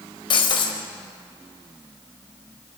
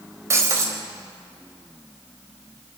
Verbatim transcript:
(no speech)